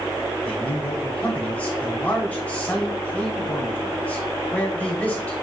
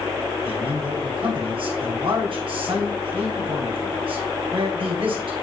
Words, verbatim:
The new local companies enlarge Sunny A bonfires, where they visit